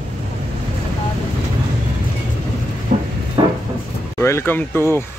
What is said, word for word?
Welcome to